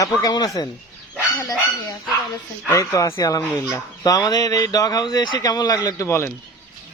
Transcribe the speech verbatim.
আপু কেমন আছেন? ভালো আছি ভাইয়া, আপনি ভালো আছেন? এই তো আছি আলহামদুলিল্লাহ। তো আমাদের এই ডগ হাউসে এসে কেমন লাগলো একটু বলেন।